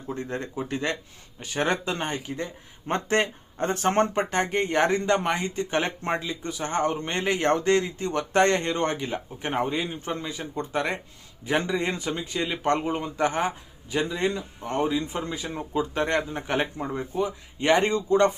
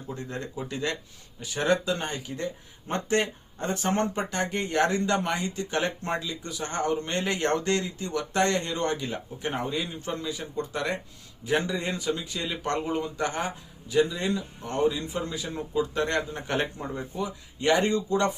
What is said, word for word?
ಕೊಟ್ಟಿದ್ದಾರೆ ಕೊಟ್ಟಿದೆ ಷರತ್ತನ್ನು ಹಾಕಿದೆ. ಮತ್ತೆ ಅದಕ್ಕೆ ಸಂಬಂಧಪಟ್ಟ ಹಾಗೆ ಯಾರಿಂದ ಮಾಹಿತಿ ಕಲೆಕ್ಟ್ ಮಾಡ್ಲಿಕ್ಕೂ ಸಹ ಅವ್ರ ಮೇಲೆ ಯಾವುದೇ ರೀತಿ ಒತ್ತಾಯ ಹೇರೋ ಹಾಗಿಲ್ಲ. ಓಕೆನಾ, ಅವ್ರೇನ್ ಇನ್ಫಾರ್ಮೇಶನ್ ಕೊಡ್ತಾರೆ, ಜನರು ಏನ್ ಸಮೀಕ್ಷೆಯಲ್ಲಿ ಪಾಲ್ಗೊಳ್ಳುವಂತಹ ಜನರೇನು ಅವ್ರ ಇನ್ಫಾರ್ಮೇಶನ್ ಕೊಡ್ತಾರೆ ಅದನ್ನ ಕಲೆಕ್ಟ್ ಮಾಡಬೇಕು. ಯಾರಿಗೂ ಕೂಡ